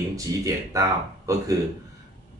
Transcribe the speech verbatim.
零几点到ก็คือ